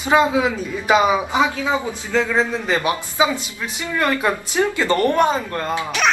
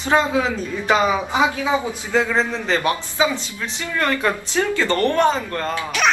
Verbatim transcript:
수락은 일단 하긴 하고 진행을 했는데 막상 집을 치우려니까 치울 게 너무 많은 거야.